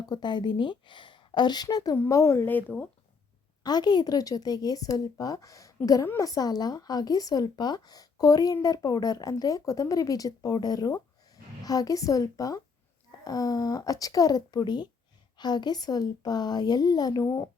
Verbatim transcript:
ಹಾಕೋತಾ ಇದ್ದೀನಿ. ಅರಿಶಿನ ತುಂಬ ಒಳ್ಳೆಯದು. ಹಾಗೆ ಇದರ ಜೊತೆಗೆ ಸ್ವಲ್ಪ ಗರಂ ಮಸಾಲ, ಹಾಗೆ ಸ್ವಲ್ಪ ಕೋರಿಯಂಡರ್ ಪೌಡರ್ ಅಂದರೆ ಕೊತ್ತಂಬರಿ ಬೀಜದ ಪೌಡರು, ಹಾಗೆ ಸ್ವಲ್ಪ ಅಚ್ಚ ಖಾರದ ಪುಡಿ, ಹಾಗೆ ಸ್ವಲ್ಪ ಎಲ್ಲನೂ